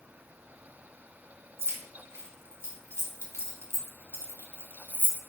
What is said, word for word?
(no speech)